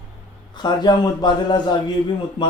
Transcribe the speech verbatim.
खारजा मुतबादला ज़ाविये भी मुतमा